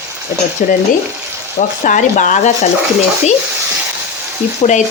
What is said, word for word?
ఇక్కడ చూడండి ఒకసారి బాగా కలుపుకునేసి ఇప్పుడైతే